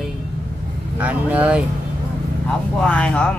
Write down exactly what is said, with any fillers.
Anh ơi, không có ai hỏi